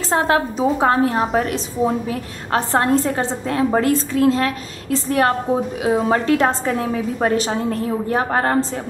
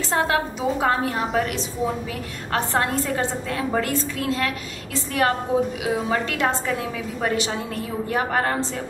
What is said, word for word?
एक साथ आप दो काम यहाँ पर इस फ़ोन पे आसानी से कर सकते हैं। बड़ी स्क्रीन है इसलिए आपको मल्टीटास्क करने में भी परेशानी नहीं होगी। आप आराम से